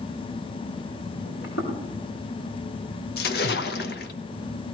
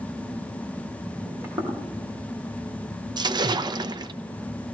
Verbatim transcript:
(no speech)